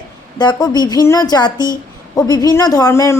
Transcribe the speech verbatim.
দেখো বিভিন্ন জাতি ও বিভিন্ন ধর্মের